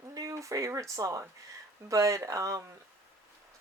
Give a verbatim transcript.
new favorite song. But, um,